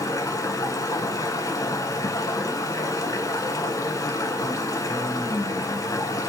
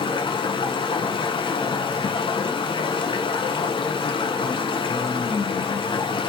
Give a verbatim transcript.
(no speech)